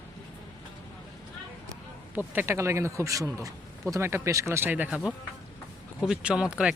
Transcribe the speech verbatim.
প্রত্যেকটা কালার কিন্তু খুব সুন্দর। প্রথমে একটা পেস্ট কালার শাড়ি দেখাবো, খুবই চমৎকার।